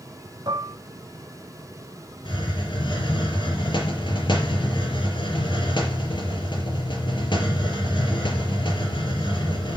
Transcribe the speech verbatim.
(no speech)